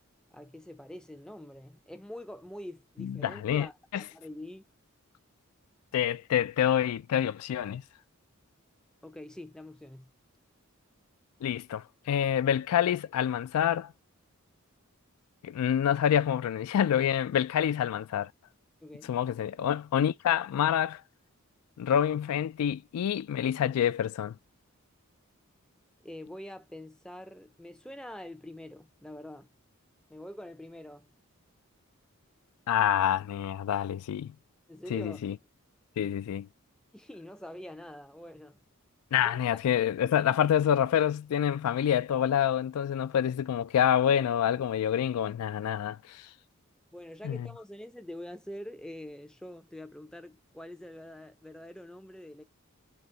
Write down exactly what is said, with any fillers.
¿A qué se parece el nombre? Es muy, co- muy diferente a Dale. Es- R B. te, te, te doy, te doy opciones. Ok, sí, dame opciones. Listo. Eh, Belcalis Almanzar. No sabría cómo pronunciarlo bien. Belcalis Almanzar. Ok. Supongo que sería. O- Onika Marag, Robin Fenty y Melissa Jefferson. Eh, voy a pensar. Me suena el primero, la verdad. Me voy con el primero. Ah, nea, dale, sí. ¿En Sí, sí, serio? sí. Sí, sí, sí. Y no sabía nada. Bueno. Nah, nea, es que esa- la parte de esos raperos tienen familia de todo lado, entonces no puedes decir como que, ah, bueno, algo medio gringo, nada, nada. Bueno, ya que Mm. estamos en ese, te voy a hacer. Eh, yo te voy a preguntar cuál es el verda- verdadero nombre del ex.